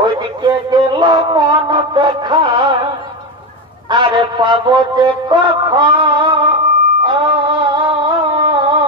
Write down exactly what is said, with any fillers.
ওইদিকে গেল মন দেখা আরে পাবো যে কখন